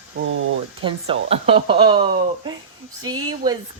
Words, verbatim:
Oh, tinsel. Oh, she was